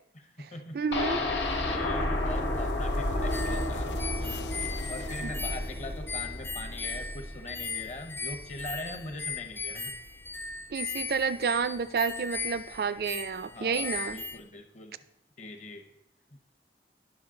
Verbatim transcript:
हम्म। और और काफ़ी फ्रेश फील होता है। और फिर मैं बाहर निकला तो कान में पानी है, कुछ सुनाई नहीं दे रहा है, लोग चिल्ला रहे हैं, मुझे सुनाई नहीं दे रहा है। किसी तरह जान बचा के मतलब भागे हैं आप, यही हाँ, ना? बिल्कुल, बिल्कुल। जी, जी।